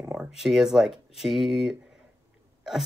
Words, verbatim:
anymore. She is like, she...